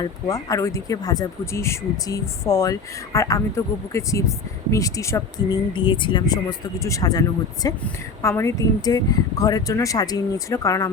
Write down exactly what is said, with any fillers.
মালপোয়া, আর ওইদিকে ভাজাভুজি, সুজি, ফল, আর আমি তো গপুকে চিপস মিষ্টি সব কিনেই দিয়েছিলাম। সমস্ত কিছু সাজানো হচ্ছে। মামনি তিনটে ঘরের জন্য সাজিয়ে নিয়েছিল, কারণ